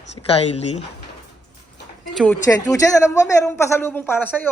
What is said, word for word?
Si Kylie. Chuchen. Chuchen, alam mo ba, merong pasalubong para sa'yo.